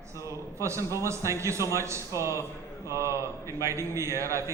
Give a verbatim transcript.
So first and foremost, thank you so much for uh, inviting me here. I think